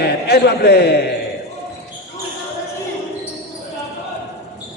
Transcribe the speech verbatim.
Edward Blair.